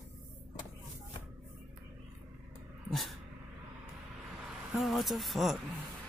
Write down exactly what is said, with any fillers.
I don't know what the fuck.